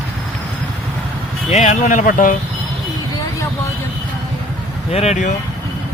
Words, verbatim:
ఏ ఎండలో నిలబడ్డావు? ఏ రేడియో?